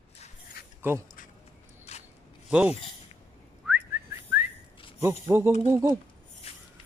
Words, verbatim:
Go. Go. Go, go, go, go, go.